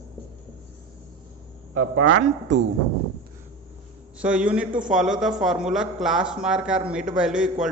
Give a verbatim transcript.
upon two. So you need to follow the formula class mark or mid value equal